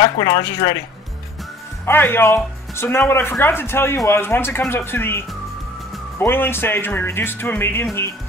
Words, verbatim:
Back when ours is ready. Alright, y'all. So now what I forgot to tell you was, once it comes up to the boiling stage and we reduce it to a medium heat,